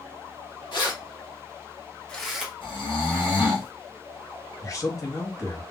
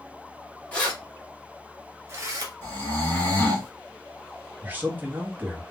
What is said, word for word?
There's something out there.